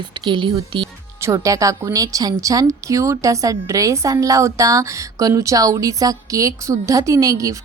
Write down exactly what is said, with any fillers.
Gift केली होती. छोट्या काकूने छान छान क्यूट असा ड्रेस आणला होता. कनूच्या आवडीचा केक सुद्धा तिने गिफ्ट